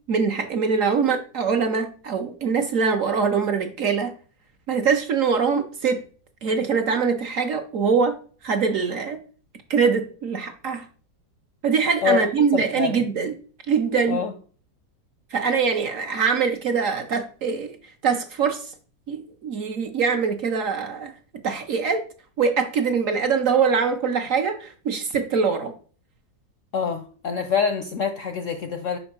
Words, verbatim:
من ح- من العلماء علماء او الناس اللي انا بقراها اللي هم الرجاله، ما نكتشف ان وراهم ست هي اللي كانت عملت الحاجه وهو خد ال- الكريدت اللي حقها. فدي حاجه انا اه، دي حصل مضايقاني فعلا. جدا جدا. اه. فانا يعني هعمل كده تا- إيه، تاسك فورس ي- ي- يعمل كده تحقيقات ويأكد ان البني ادم ده هو اللي عمل كل حاجه، مش الست اللي وراه. اه، انا فعلا سمعت حاجه زي كده فعلا.